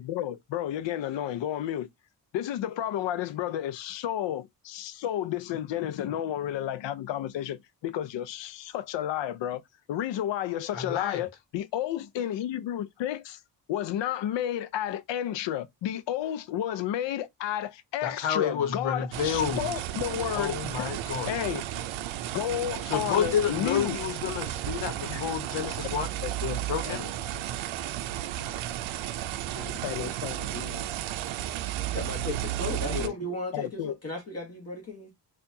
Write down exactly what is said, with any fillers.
Bro, bro, you're getting annoying. Go on mute. This is the problem why this brother is so, so disingenuous and no one really like having conversation because you're such a liar, bro. The reason why you're such I a liar, lied. the oath in Hebrews six was not made ad intra. The oath was made ad extra. That's how it was God revealed. spoke the word. Oh hey, go so on God didn't know he was going to do that before Genesis one that he had broken. You want to take it? Can I speak after you, Brother King?